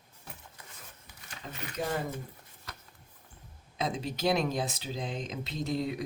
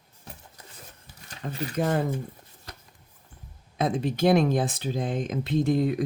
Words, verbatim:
I've begun at the beginning yesterday, and P D